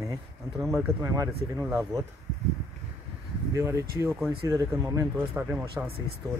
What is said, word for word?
într-un număr cât mai mare să fie nu la vot, deoarece eu consider că în momentul ăsta avem o șansă istorică.